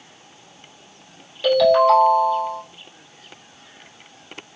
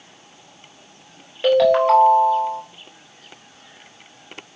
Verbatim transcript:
(no speech)